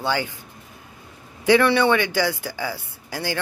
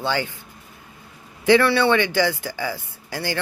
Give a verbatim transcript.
life. They don't know what it does to us, and they don't